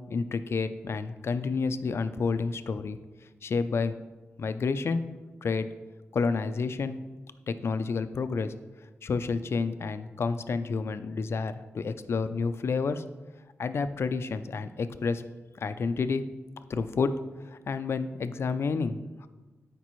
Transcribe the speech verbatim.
intricate, and continuously unfolding story shaped by migration, trade, colonization, technological progress, social change, and constant human desire to explore new flavors, adapt traditions, and express identity through food. And when examining